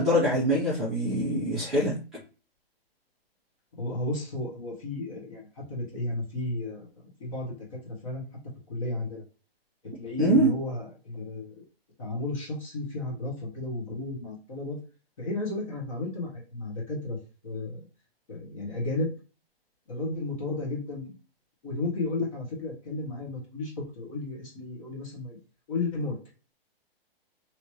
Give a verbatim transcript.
درجة علمية فبيسحلك. هو هو بُص، هو هو في يعني حتى بتلاقيه يعني في في بعض الدكاترة فعلًا حتى في الكلية عندنا، بتلاقيه اللي إمم. هو آآ تعامله الشخصي فيه عجرفة كده وغرور مع الطلبة، في حين عايز أقول لك أنا اتعاملت مع مع دكاترة في في يعني أجانب، الراجل متواضع جدًا، واللي ممكن يقول لك على فكرة اتكلم معايا ما تقوليش دكتور، قُل لي اسمي إيه، قُل لي مثلًا قُل لي مارك.